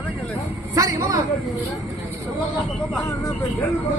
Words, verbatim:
சரி மாமா